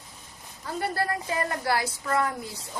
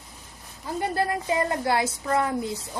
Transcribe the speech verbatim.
Ang ganda ng tela guys, promise.